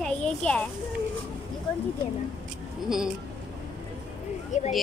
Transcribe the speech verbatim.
ये क्या है? ये कौन सी गेम है? ये